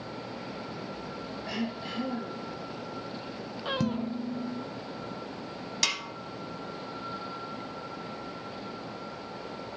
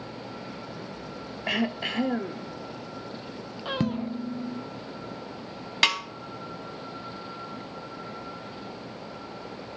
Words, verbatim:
(no speech)